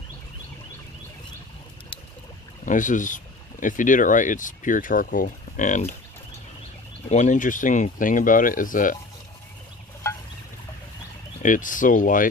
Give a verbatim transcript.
This is, if you did it right, it's pure charcoal. And one interesting thing about it is that it's so light.